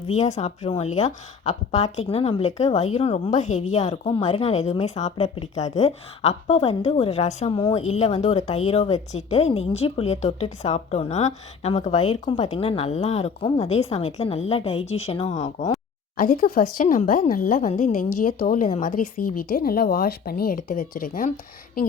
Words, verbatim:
ஹெவியாக சாப்பிட்ருவோம் இல்லையா, அப்போ பார்த்திங்கன்னா நம்மளுக்கு வயிறும் ரொம்ப ஹெவியாக இருக்கும், மறுநாள் எதுவுமே சாப்பிட பிடிக்காது. அப்போ வந்து ஒரு ரசமோ இல்லை வந்து ஒரு தயிரோ வச்சுட்டு இந்த இஞ்சி புளியை தொட்டுட்டு சாப்பிட்டோன்னா நமக்கு வயிறுக்கும் பார்த்திங்கன்னா நல்லா இருக்கும், அதே சமயத்தில் நல்லா டைஜஷனும் ஆகும். அதுக்கு ஃபஸ்ட்டு நம்ம நல்லா வந்து இந்த இஞ்சியை தோல் இந்த மாதிரி சீவிட்டு நல்லா வாஷ் பண்ணி எடுத்து வச்சுடுங்க. நீங்கள்